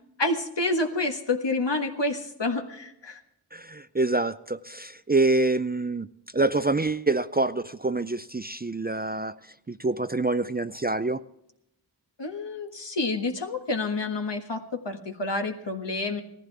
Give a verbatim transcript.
Hai speso questo, ti rimane questo. Esatto. Ehm, la tua famiglia è d'accordo su come gestisci il il tuo patrimonio finanziario? Mhmm, sì, diciamo che non mi hanno mai fatto particolari problemi.